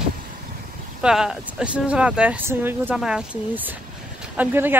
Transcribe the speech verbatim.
But as soon as I'm out there, so I'm gonna go down my house, please. I'm gonna get